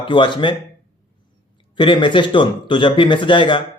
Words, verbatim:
आपकी वॉच में। फिर ये मैसेज टोन, तो जब भी मैसेज आएगा